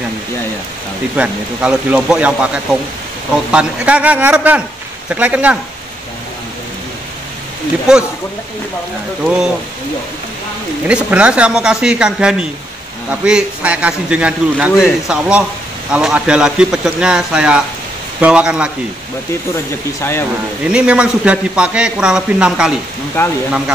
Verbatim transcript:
Iya iya. Tiban itu kalau di Lombok yang pakai tong rotan. Eh Kang, Kang ngarep Kang. Cekleken Kang. Dipus. Nah, itu. Ini sebenarnya saya mau kasih Kang Dani. Nah. Tapi saya kasih jenengan dulu. Nanti insya Allah kalau ada lagi pecutnya saya bawakan lagi. Berarti itu rezeki saya. Nah, ini memang sudah dipakai kurang lebih enam kali. enam kali ya. enam kali.